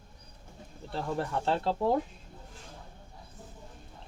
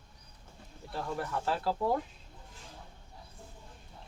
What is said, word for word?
এটা হবে হাতার কাপড়,